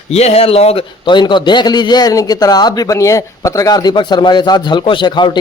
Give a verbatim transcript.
ये है लोग, तो इनको देख लीजिए, इनकी तरह आप भी बनिए। पत्रकार दीपक शर्मा के साथ झलको शेखावटी।